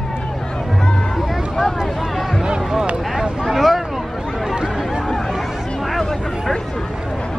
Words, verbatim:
Normal. Smile like a person.